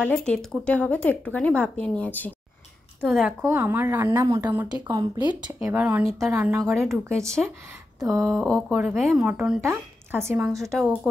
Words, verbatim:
তাহলে তেঁতুকুটে হবে, তো একটুখানি ভাপিয়ে নিয়েছি। তো দেখো আমার রান্না মোটামুটি কমপ্লিট। এবার অনিতা রান্নাঘরে ঢুকেছে, তো ও করবে মটনটা, খাসির মাংসটা ও